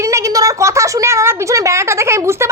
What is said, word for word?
না কিন্তু ওর কথা শুনে আর ওর পিছনে বেড়াটা দেখে আমি বুঝতে